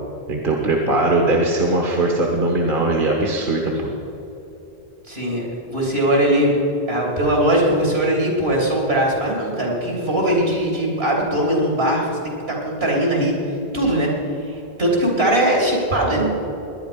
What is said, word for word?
Então o preparo deve ser uma força abdominal ali absurda, pô. Sim, você olha ali, ah, pela lógica, você olha ali, pô, é só o braço. Mas não, cara, o que envolve ali de, de abdômen, lombar, você tem que estar contraindo ali tudo, né? Tanto que o cara é chipado, né?